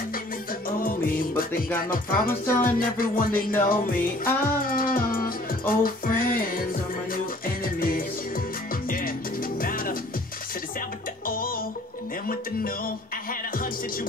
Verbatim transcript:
Oh me, but they got no problems telling everyone they know me. Ah, old friends are my new enemies. Yeah, matter. Said it's out with the old and then with the new. I had a hunch that you